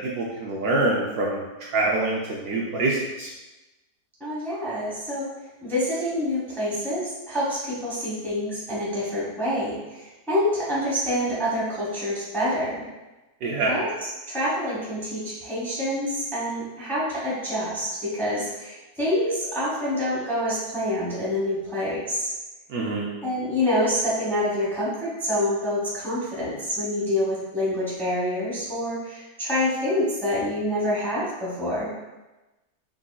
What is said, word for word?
people can learn from traveling to new places? Oh, yeah. So visiting new places helps people see things in a different way and to understand other cultures better. Yeah. Plus, traveling can teach patience and how to adjust because things often don't go as planned in a new place. Hmm. And, you know, stepping out of your comfort zone builds confidence when you deal with language barriers or try foods that you never have before.